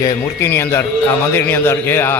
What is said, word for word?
જે મૂર્તિની અંદર આ મંદિરની અંદર જે આ